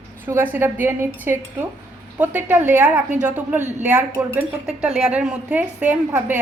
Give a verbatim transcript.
Sugar syrup দিয়ে নিচ্ছে একটু। প্রত্যেকটা লেয়ার আপনি যতগুলো লেয়ার করবেন প্রত্যেকটা লেয়ারের মধ্যে সেমভাবে